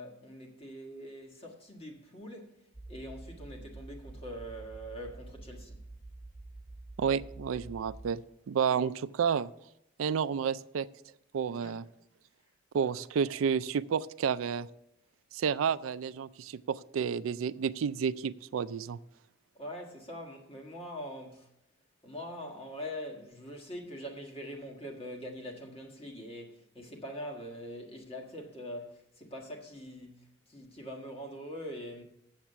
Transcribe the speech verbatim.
On était sorti des poules et ensuite on était tombé contre, euh, contre Chelsea. Oui, oui, je me rappelle. Bah, en tout cas, énorme respect pour, euh, pour ce que tu supportes, car euh, c'est rare euh, les gens qui supportent des, des, é- des petites équipes, soi-disant. Ouais, c'est ça. Mais moi, en, moi, en vrai, je sais que jamais je verrai mon club euh, gagner la Champions League et, et c'est pas grave, euh, et je l'accepte. euh, C'est pas ça qui, qui, qui va me rendre heureux. Et,